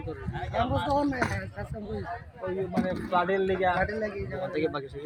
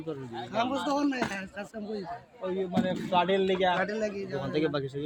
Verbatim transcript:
কাম করতে হন না কাজ কাম করি ওই মানে ফ্লাডের লাগি ফ্লাডের লাগি থেকে বাকি